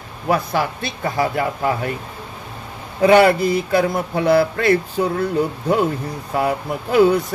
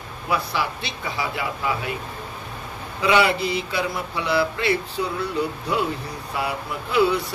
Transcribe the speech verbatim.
वह सात्विक कहा जाता है। रागी कर्म फल प्रेप्सुर्लुब्धो हिंसात्मको